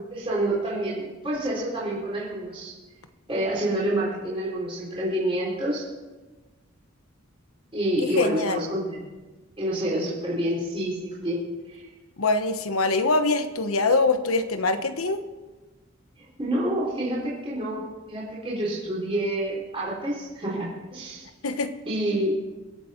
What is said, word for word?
Empezando también, pues eso también con algunos, eh, haciéndole marketing a algunos emprendimientos Qué y, y bueno, estamos genial. contentos. Y nos ha ido súper bien, sí, sí, sí. Buenísimo, Ale. ¿Y vos habías estudiado o estudiaste marketing? No, fíjate que no, fíjate que yo estudié artes y,